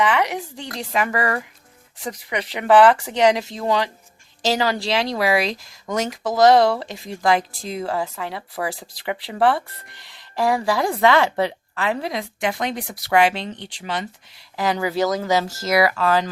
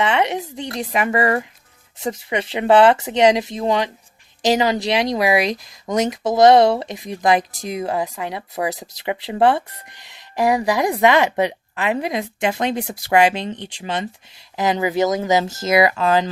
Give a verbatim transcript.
that is the December subscription box. Again, if you want in on January, link below if you'd like to uh, sign up for a subscription box. And that is that. But I'm going to definitely be subscribing each month and revealing them here on my